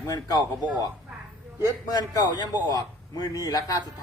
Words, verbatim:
หมื่นเก้าก็บ่ออกเจ็ดหมื่นเก้ายังบ่ออกมือนี้ราคาสุด